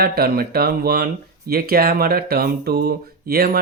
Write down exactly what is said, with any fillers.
term term one, ये क्या है हमारा टर्म टू, ये हमारा